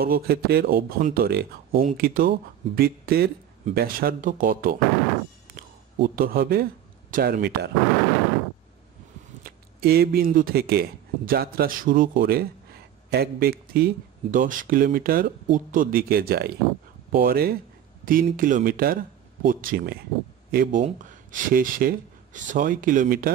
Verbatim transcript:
বর্গক্ষেত্রের অভ্যন্তরে অঙ্কিত বৃত্তের ব্যাসার্ধ কত? উত্তর হবে চার মিটার। এ বিন্দু থেকে যাত্রা শুরু করে এক ব্যক্তি দশ কিলোমিটার উত্তর দিকে যায়, পরে তিন কিলোমিটার পশ্চিমে এবং শেষে ছয় কিলোমিটার